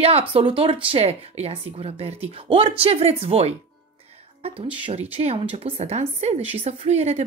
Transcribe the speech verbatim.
E absolut orice, îi asigură Bertie. Orice vreți voi. Atunci șoricei au început să danseze și să fluiere de